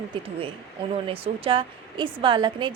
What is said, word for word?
चिंतित हुए। उन्होंने सोचा, इस बालक ने